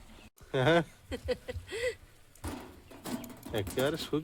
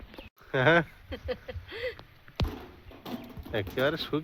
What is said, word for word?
একেবারে